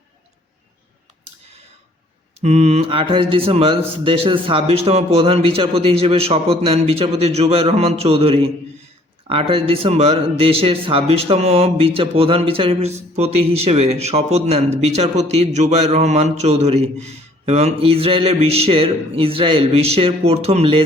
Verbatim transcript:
আঠাশ ডিসেম্বর দেশের ছাব্বিশতম প্রধান বিচারপতি হিসেবে শপথ নেন বিচারপতি জুবায়ের রহমান চৌধুরী। আঠাশ ডিসেম্বর দেশের ছাব্বিশতম বিচার প্রধান বিচারপতি হিসেবে শপথ নেন বিচারপতি জুবায়ের রহমান চৌধুরী। এবং ইসরায়েলের বিশ্বের ইসরায়েল বিশ্বের প্রথম